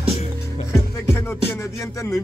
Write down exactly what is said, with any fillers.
Gente que no tiene dientes no